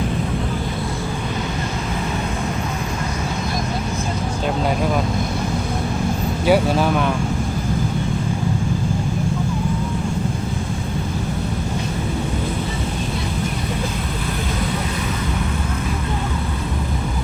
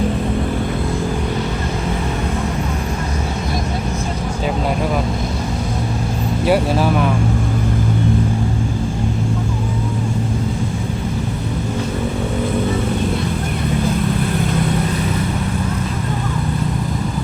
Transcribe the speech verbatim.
เต็มเลยทุกคนเยอะอยู่นะมา